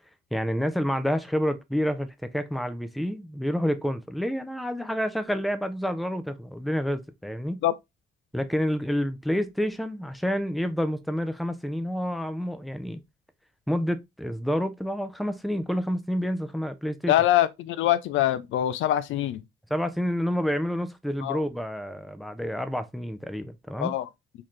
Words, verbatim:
يعني الناس اللي ما عندهاش خبرة كبيرة في الاحتكاك مع البي سي بيروحوا للكونسول. ليه؟ انا عايز حاجة اشغل لعبة ادوس على الزرار وتخلص والدنيا خلصت، فاهمني؟ بالظبط. لكن ال- البلاي ستيشن عشان يفضل مستمر خمس سنين، هو م- يعني مدة إصداره بتبقى خمس سنين، كل خمس سنين بينزل خم... بلاي لا ستيشن. لا، في دلوقتي بقى- بقوا سبع سنين. سبع سنين إن هم بيعملوا نسخة اه. البرو ب- بعد أربع سنين تقريبا، تمام. اه.